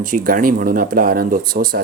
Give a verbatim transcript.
गाणी म्हणून आपला आनंदोत्सव साजरा